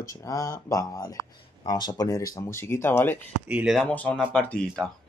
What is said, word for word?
Ah, vale. Vamos a poner esta musiquita, ¿vale? Y le damos a una partidita.